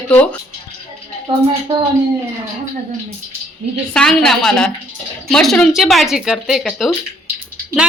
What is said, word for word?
तो टोमॅटो आणि सांग ना मला, मशरूमची भाजी करते का तू?